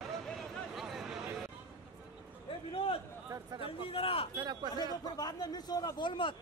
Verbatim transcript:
Vinod sir sir जल्दी करा sir, आपको फिर बाद में मिस होगा, बोल मत।